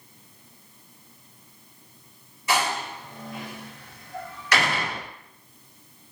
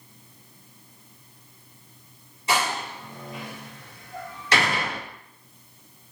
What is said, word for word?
(no speech)